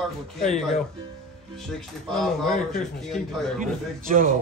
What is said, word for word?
There you go. sixty-five dollars. Merry Christmas. Keep it, Joe.